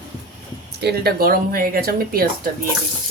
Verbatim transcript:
তেলটা গরম হয়ে গেছে, আমি পেঁয়াজটা দিয়ে দিচ্ছি।